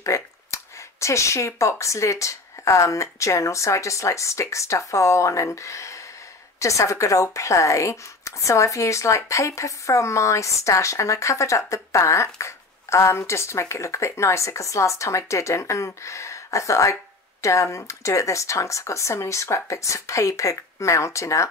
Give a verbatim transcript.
bit tissue box lid um, journal, so I just like stick stuff on and just have a good old play. So I've used like paper from my stash, and I covered up the back um, just to make it look a bit nicer, because last time I didn't, and I thought I'd um, do it this time because I've got so many scrap bits of paper mounting up.